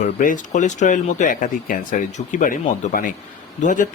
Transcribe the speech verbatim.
Breast, কোলেস্টেরলের মতো একাধিক ক্যান্সারের ঝুঁকি বাড়ে মদ্যপানে। দু হাজার